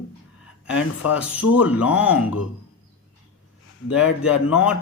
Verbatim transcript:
and for so long that they are not